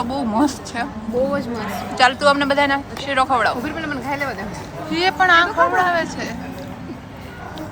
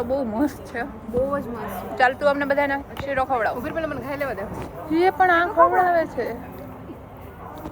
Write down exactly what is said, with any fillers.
બહુ મસ્ત છે, બહુ જ મસ્ત. ચાલ તું અમને બધાને શીરો ખવડાવ. એ પણ આ ખવડાવે છે.